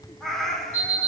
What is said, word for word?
(no speech)